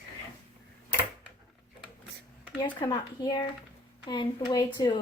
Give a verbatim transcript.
ears come out here, and the way to